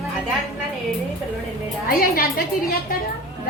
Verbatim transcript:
అదే అంటున్నాను, ఏది పిల్లడు వెళ్ళేదా? అయ్యా గడ్డ తిరిగేస్తాడు.